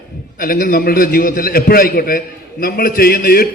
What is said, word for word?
അല്ലെങ്കിൽ നമ്മളുടെ ജീവിതത്തിൽ എപ്പോഴായിക്കോട്ടെ നമ്മൾ ചെയ്യുന്ന